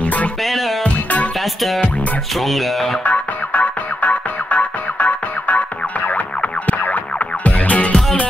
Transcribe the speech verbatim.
Better, faster, stronger. Harder,